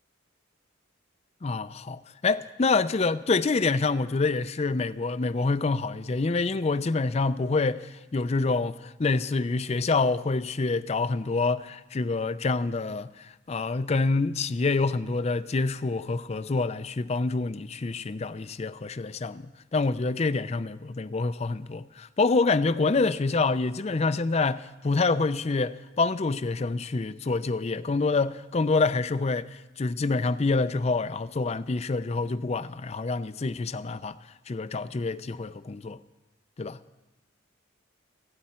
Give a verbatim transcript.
啊，好，哎，那这个对这一点上，我觉得也是美国美国会更好一些，因为英国基本上不会有这种类似于学校会去找很多这个这样的呃跟企业有很多的接触和合作来去帮助你去寻找一些合适的项目，但我觉得这一点上美国美国会好很多，包括我感觉国内的学校也基本上现在不太会去帮助学生去做就业，更多的更多的还是会就是基本上毕业了之后，然后做完毕设之后就不管了，然后让你自己去想办法这个找就业机会和工作，对吧？